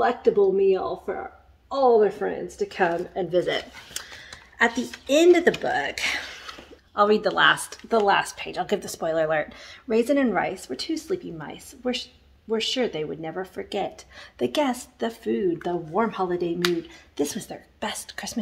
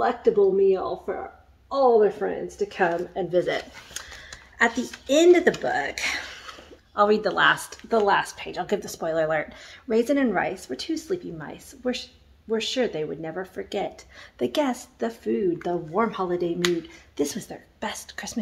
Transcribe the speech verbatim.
delectable meal for all their friends to come and visit. At the end of the book, I'll read the last the last page. I'll give the spoiler alert. Raisin and Rice were two sleepy mice. We're, we're sure they would never forget the guests, the food, the warm holiday mood. This was their best Christmas